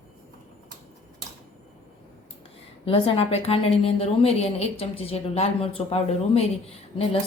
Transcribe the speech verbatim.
લસણ આપણે ખાંડણીની અંદર ઉમેરી અને એક ચમચી જેટલું લાલ મરચું પાવડર ઉમેરી અને લસણ